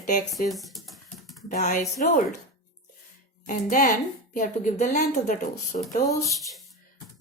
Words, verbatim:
X is dice rolled. And then we have to give the length of the toast. So toast